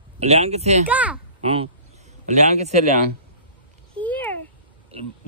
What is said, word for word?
Liang किसे? Ka. Hmm. Liang किसे Liang? Here.